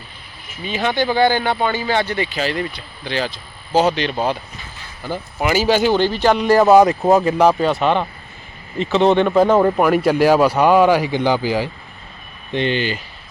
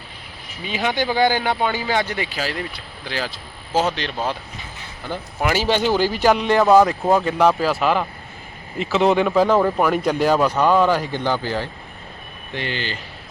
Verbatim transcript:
ਮੀਂਹਾਂ ਤੇ ਬਗੈਰ ਇੰਨਾ ਪਾਣੀ ਮੈਂ ਅੱਜ ਦੇਖਿਆ ਇਹਦੇ ਵਿੱਚ ਦਰਿਆ 'ਚ ਬਹੁਤ ਦੇਰ ਬਾਅਦ ਹੈ ਨਾ। ਪਾਣੀ ਵੈਸੇ ਉਰੇ ਵੀ ਚੱਲ ਲਿਆ ਵਾ, ਦੇਖੋ ਆ ਗਿੱਲਾ ਪਿਆ ਸਾਰਾ। ਇੱਕ ਦੋ ਦਿਨ ਪਹਿਲਾਂ ਉਰੇ ਪਾਣੀ ਚੱਲਿਆ ਵਾ ਸਾਰਾ, ਇਹ ਗਿੱਲਾ ਪਿਆ ਏ। ਅਤੇ